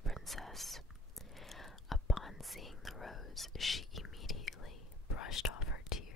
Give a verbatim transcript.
princess. Upon seeing the rose, she immediately brushed off her tears